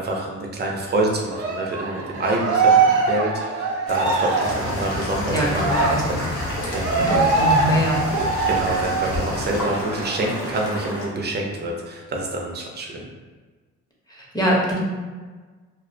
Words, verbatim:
einfach eine kleine Freude zu machen, ne? Mit dem eigenen Geld, da hat es immer besonders Spaß. Genau, wenn man auch selber auch wirklich schenken kann und nicht irgendwo beschenkt wird, das ist dann schon schön. Ja,